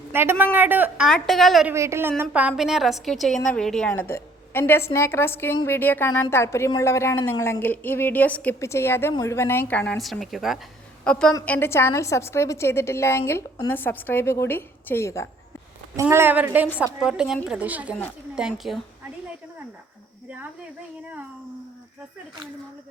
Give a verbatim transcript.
നെടുമങ്ങാട് ആട്ടുകാൽ ഒരു വീട്ടിൽ നിന്നും പാമ്പിനെ റെസ്ക്യൂ ചെയ്യുന്ന വീഡിയോ ആണിത്. എൻ്റെ സ്നേക്ക് റെസ്ക്യൂയിങ് വീഡിയോ കാണാൻ താല്പര്യമുള്ളവരാണ് നിങ്ങളെങ്കിൽ ഈ വീഡിയോ സ്കിപ്പ് ചെയ്യാതെ മുഴുവനായും കാണാൻ ശ്രമിക്കുക. ഒപ്പം എൻ്റെ ചാനൽ സബ്സ്ക്രൈബ് ചെയ്തിട്ടില്ല എങ്കിൽ ഒന്ന് സബ്സ്ക്രൈബ് കൂടി ചെയ്യുക. നിങ്ങളെവരുടെയും സപ്പോർട്ട് ഞാൻ പ്രതീക്ഷിക്കുന്നു. Thank you.